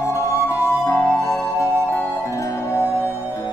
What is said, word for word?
(no speech)